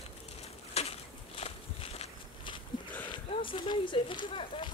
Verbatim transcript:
That's amazing. Look at that.